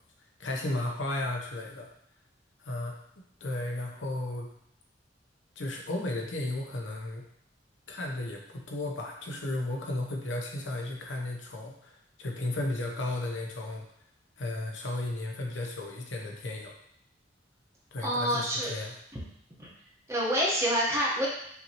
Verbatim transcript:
开心麻花呀之类的，啊，对，然后就是欧美的电影我可能看的也不多吧，就是我可能会比较倾向于去看那种就评分比较高的那种，呃，稍微年份比较久一点的电影，对，大哦，致是这样。是，对，我也喜欢看，我